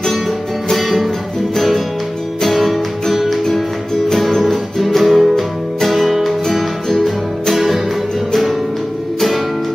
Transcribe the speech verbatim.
(no speech)